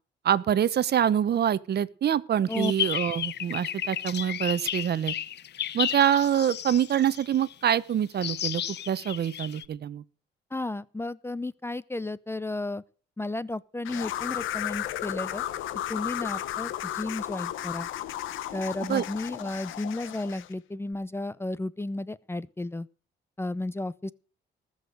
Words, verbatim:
आ, बरेच असे अनुभव ऐकलेत नाही आपण, की हो. अ, असे त्याच्यामुळे बरेच हे झालंय. मग त्या अ, कमी करण्यासाठी मग काय तुम्ही चालू केलं? कुठल्या सवयी चालू केल्या मग? हां, मग अ, मी काय केलं तर अ, मला डॉक्टरांनी हे पण रेकमेंड केलेलं, की तुम्ही ना आपलं जिम जॉइन करा. तर अ, बरं. मग मी अ, जिमला जायला लागले. ते मी माझ्या अ, रूटीनमध्ये ॲड केलं. अ, म्हणजे ऑफिस